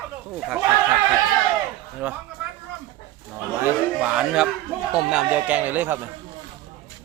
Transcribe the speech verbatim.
โอ้ครับครับครับครับเห็นปะหน่อไม้หวานครับต้มน้ำเดียวแกงเลยเลยครับเนี่ย